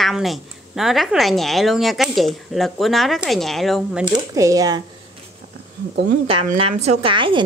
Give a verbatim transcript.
ong này nó rất là nhẹ luôn nha các chị, lực của nó rất là nhẹ luôn. Mình rút thì cũng tầm năm sáu cái thì